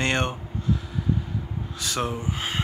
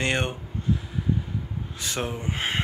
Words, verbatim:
nail. So